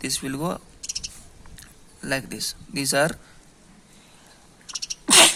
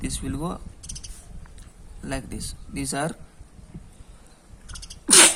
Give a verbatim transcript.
this will go like this. These are